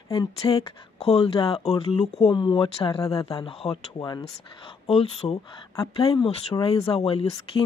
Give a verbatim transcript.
and take colder or lukewarm water rather than hot ones. Also, apply moisturizer while your skin